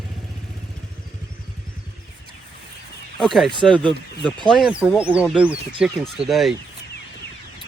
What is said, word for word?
Okay, so the, the plan for what we're gonna do with the chickens today,